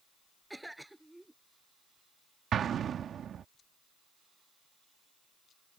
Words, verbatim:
(no speech)